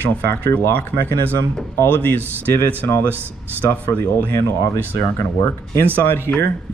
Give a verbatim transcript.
factory lock mechanism. All of these divots and all this stuff for the old handle obviously aren't going to work. Inside here,